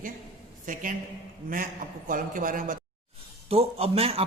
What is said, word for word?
ठीक है। सेकेंड मैं आपको कॉलम के बारे में बता, तो अब मैं